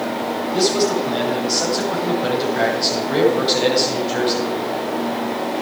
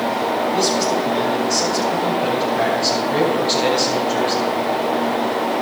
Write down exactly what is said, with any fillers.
This was the command that was subsequently put into practice on great works at Edison, New Jersey.